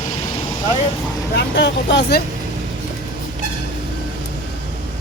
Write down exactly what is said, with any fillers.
দামটা কত আছে?